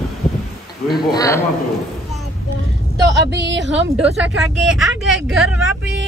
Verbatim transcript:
तो अभी हम डोसा खा के आ गए घर वापिस।